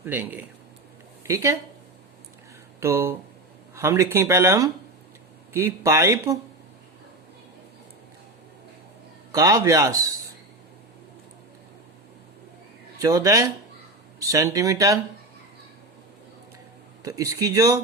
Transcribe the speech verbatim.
लेंगे। ठीक है, तो हम लिखेंगे पहले हम कि पाइप का व्यास चौदह सेंटीमीटर, तो इसकी जो